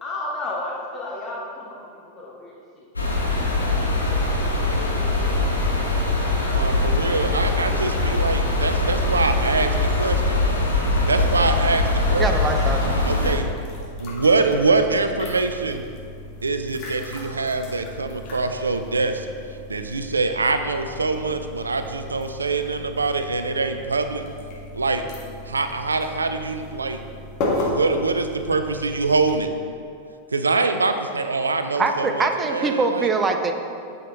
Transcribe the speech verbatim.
I don't know. I just feel like y'all be coming up with people for the weird shit. You got the right side. What, what information is it that you have that come across your desk that you say, I know so much, but I just don't say nothing about it and it ain't public? Like, how, how, how do you, like, what, what is the purpose of you holding? Because I ain't about to say, oh, I know. I, so I think people feel like they,